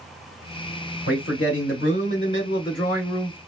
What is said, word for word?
Quite forgetting the broom in the middle of the drawing room